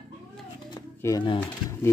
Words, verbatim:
Oke, nah di